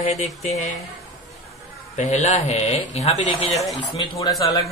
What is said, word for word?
है देखते हैं। पहला है, यहाँ पे देखिए जरा, इसमें थोड़ा सा अलग है।